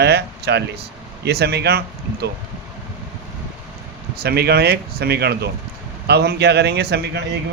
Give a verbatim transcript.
है चालीस। ये समीकरण दो, समीकरण एक, समीकरण दो। अब हम क्या करेंगे, समीकरण एक में